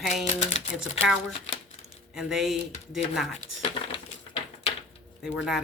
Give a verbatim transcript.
pain into power, and they did not. They were not